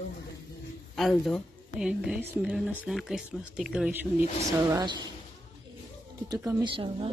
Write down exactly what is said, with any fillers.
Aldo. Ayan guys, meron na silang Christmas decoration dito sa Rush. Dito kami sa Rush.